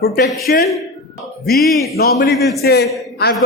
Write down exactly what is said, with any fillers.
protection. We normally will say, I've got